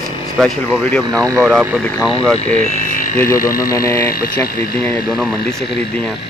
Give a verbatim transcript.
Special वो video बनाऊंगा और आपको दिखाऊंगा कि ये जो दोनों मैंने बच्चियाँ ख़रीदी हैं ये दोनों मंडी से ख़रीदी हैं।